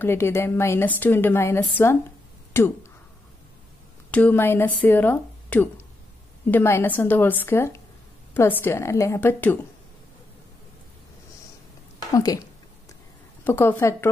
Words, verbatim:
Calculate ചെയ്തേ. Minus two into minus one, two. two minus zero, two. Into minus one the whole square, plus two. അല്ലേ? അപ്പോൾ two. Okay. അപ്പോൾ cofactor